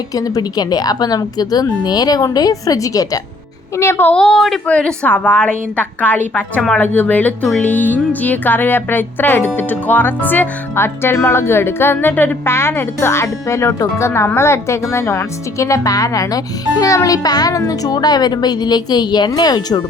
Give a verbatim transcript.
ഒക്കെ ഒന്ന് പിടിക്കണ്ടേ. അപ്പോൾ നമുക്കിത് നേരെ കൊണ്ടുപോയി ഫ്രിഡ്ജിൽ കയറ്റാം. ഇനിയപ്പോൾ ഓടിപ്പോയൊരു സവാളയും തക്കാളി പച്ചമുളക് വെളുത്തുള്ളി ഇഞ്ചി കറിവേപ്പില ഇത്ര എടുത്തിട്ട് കുറച്ച് വറ്റൽമുളക് എടുക്കുക. എന്നിട്ടൊരു പാൻ എടുത്ത് അടുപ്പിലോട്ട് വെക്കുക. നമ്മൾ എടുത്തേക്കുന്ന നോൺ സ്റ്റിക്കിൻ്റെ പാനാണ്. ഇനി നമ്മൾ ഈ പാൻ ഒന്ന് ചൂടായി വരുമ്പോൾ ഇതിലേക്ക് എണ്ണ ഒഴിച്ചു കൊടുക്കുക.